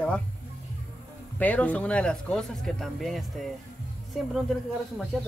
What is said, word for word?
¿va? Pero sí, son una de las cosas que también este siempre uno tiene que agarrar su machete.